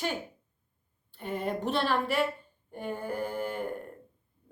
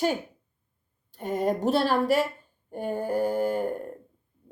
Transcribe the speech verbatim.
Ki e, bu dönemde e,